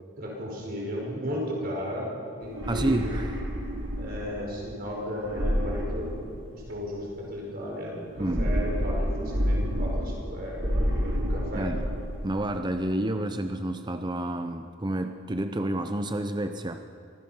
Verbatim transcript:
Te la consiglio, molto cara, Ah sì? quindi eh, sì, no, è parecchio costoso rispetto all'Italia. Il Mm. caffè lo paghi facilmente quattro cinque euro un Eh, caffè. ma guarda che io per esempio sono stato a, come ti ho detto prima, sono stato in Svezia